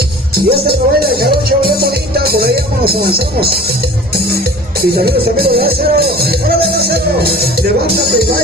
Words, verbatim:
Y esta novela de Jarocho bien bonita, por ahí vamos, avanzamos. Y también los amigos de Acero. ¡Hola, Acero! ¡Levántate!